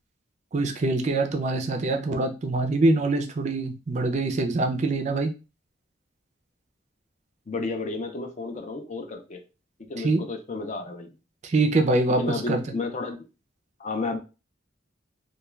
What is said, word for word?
Quiz खेल के यार तुम्हारे साथ यार, थोड़ा तुम्हारी भी नॉलेज थोड़ी बढ़ गई इस एग्जाम के लिए ना भाई। बढ़िया बढ़िया, मैं तुम्हें फोन कर रहा हूँ और करते हैं। ठीक है, मेरे को ठीक। तो इसमें मजा आ रहा है भाई। ठीक है भाई, ठीक है, मैं वापस अभी करते। मैं थोड़ा, हाँ मैं